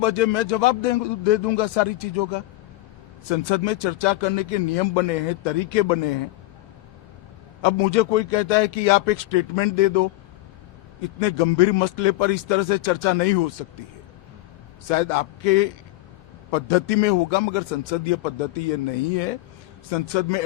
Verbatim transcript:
बजे मैं जवाब दे दूंगा सारी चीजों का। संसद में चर्चा करने के नियम बने हैं, तरीके बने हैं। अब मुझे कोई कहता है कि आप एक स्टेटमेंट दे दो, इतने गंभीर मसले पर इस तरह से चर्चा नहीं हो सकती है। शायद आपके पद्धति में होगा, मगर संसदीय पद्धति ये नहीं है। संसद में